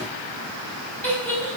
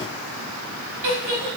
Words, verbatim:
(no speech)